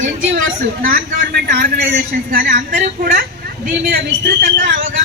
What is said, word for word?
NGOs, non government organisations కానీ అందరూ కూడా దీని మీద విస్తృతంగా అవగాహన